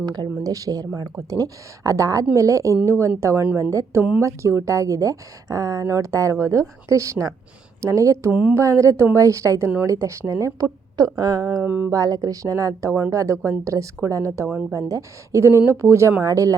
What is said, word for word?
ಗಳ ಮುಂದೆ ಶೇರ್ ಮಾಡ್ಕೋತೀನಿ. ಅದಾದಮೇಲೆ ಇನ್ನೂ ಒಂದು ತೊಗೊಂಡು ಬಂದೆ, ತುಂಬ ಕ್ಯೂಟಾಗಿದೆ, ನೋಡ್ತಾ ಇರ್ಬೋದು ಕೃಷ್ಣ. ನನಗೆ ತುಂಬ ಅಂದರೆ ತುಂಬ ಇಷ್ಟ ಆಯಿತು ನೋಡಿದ ತಕ್ಷಣವೇ. ಪುಟ್ಟ ಬಾಲಕೃಷ್ಣನ ಅದು ತೊಗೊಂಡು ಅದಕ್ಕೊಂದು ಡ್ರೆಸ್ ಕೂಡ ತೊಗೊಂಡು ಬಂದೆ. ಇದನ್ನಿನ್ನೂ ಪೂಜೆ ಮಾಡಿಲ್ಲ